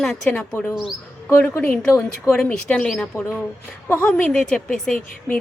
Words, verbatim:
నచ్చినప్పుడు కొడుకుని ఇంట్లో ఉంచుకోవడం ఇష్టం లేనప్పుడు మొహం మీదే చెప్పేసి మీరు